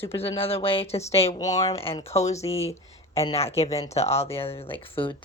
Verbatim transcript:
Soup is another way to stay warm and cozy and not give in to all the other like food